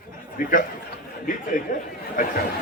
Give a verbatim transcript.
अच्छा